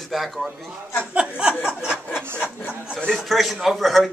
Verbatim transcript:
back on me. So this person overheard